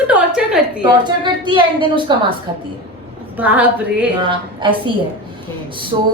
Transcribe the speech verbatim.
Torture करती है torture करती है एंड देन उसका मांस खाती है। बाप रे, हाँ ऐसी है। सो